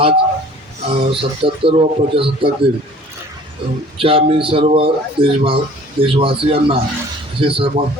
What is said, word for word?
आज सत्याहत्तरवा प्रजासत्ताक दिन च्या मी सर्व देशवा देशवासियांना असे सर्व